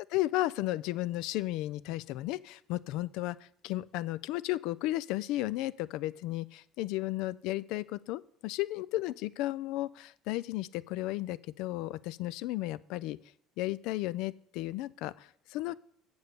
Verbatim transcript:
例えば、その自分の趣味に対してはね、もっとほんとは、きむあの、気持ちよく送り出して欲しいよねとか、別に、ね、自分のやりたいこと、ま、主人との時間を大事にしてこれはいいんだけど、私の趣味もやっぱりやりたいよねっていう、なんか、その